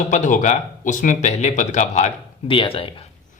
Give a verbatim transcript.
पद होगा उसमें पहले पद का भाग दिया जाएगा।